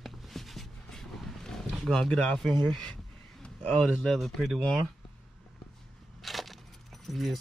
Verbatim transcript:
Gonna get off in here. Oh, this leather pretty warm. Yes.